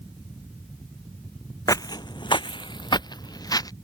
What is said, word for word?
(no speech)